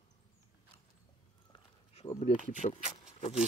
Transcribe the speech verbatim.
Deixa eu abrir aqui para ver